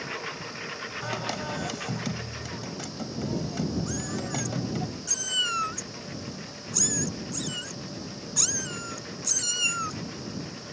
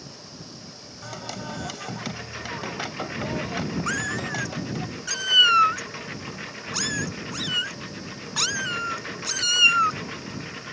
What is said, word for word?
(no speech)